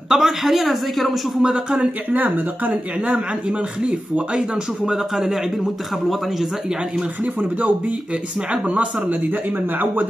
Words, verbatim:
طبعا حاليا اعزائي الكرام نشوفوا ماذا قال الاعلام ماذا قال الاعلام عن ايمان خليف، وايضا نشوفوا ماذا قال لاعبي المنتخب الوطني الجزائري عن ايمان خليف، ونبداو باسماعيل بن ناصر الذي دائما ما عود